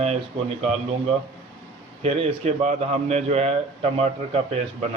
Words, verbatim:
मैं इसको निकाल लूँगा। फिर इसके बाद हमने जो है टमाटर का पेस्ट बना